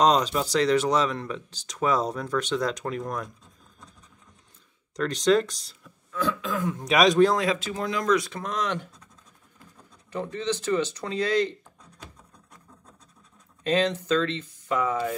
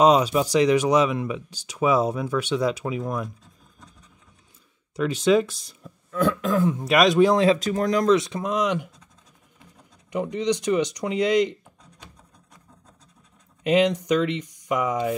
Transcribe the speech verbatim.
Oh, I was about to say there's eleven, but it's twelve. Inverse of that, twenty-one. thirty-six. Guys, we only have two more numbers. Come on. Don't do this to us. twenty-eight. And thirty-five.